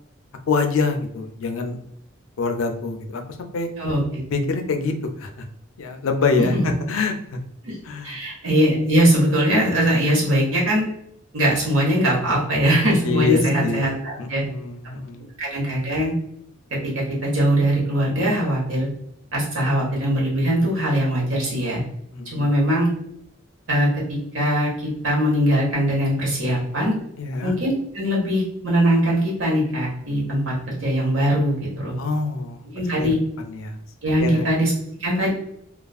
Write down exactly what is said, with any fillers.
aku aja gitu, jangan keluargaku gitu. Aku sampai Oke. mikirnya kayak gitu, Kak. Ya lebay ya. Mhm. Iya iya sebetulnya, eee, ya sebaiknya kan nggak semuanya nggak apa-apa ya, semuanya Iya sih, sehat-sehat saja. mhm Namun mhm. kadang-kadang ketika kita jauh dari keluarga, khawatir rasa khawatir yang berlebihan tuh hal yang wajar sih ya. Cuma Mhm. memang, eee, ketika kita meninggalkan dengan persiapan, Iya. mungkin akan lebih menenangkan kita nih Kak, di tempat kerja yang baru gitu loh. Oh, Mungkin tadi, persiapan ya, yang kita oke. diskusikan tadi